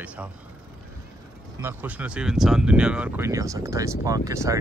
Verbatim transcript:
साहब, इतना खुश नसीब इंसान दुनिया में और कोई नहीं हो सकता। इस पार्क के साइड